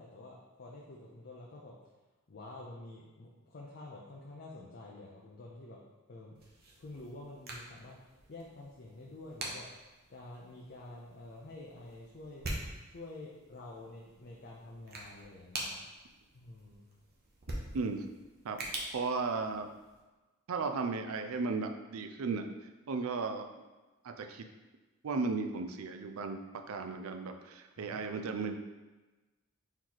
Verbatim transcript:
แต่ว่าพอได้คุยกับคุณต้นแล้วก็แบบว้าวมันมีค่อนข้างแบบค่อนข้างน่าสนใจเลยครับคุณต้นที่แบบเออเพิ่งรู้ว่ามันมีสามารถแยกฟังเสียงได้ด้วยหรือว่าการมีการเอ่อให้ เอ ไอ ช่วยช่วยเราในในการทำงานอะไรอย่างเงี้ยอืมอืมครับเพราะว่าถ้าเราทำ เอ ไอ ให้มันแบบดีขึ้นน่ะต้นก็อาจจะคิดว่ามันมีผลเสียอยู่บางประการเหมือนกันแบบ เอ ไอ มันจะ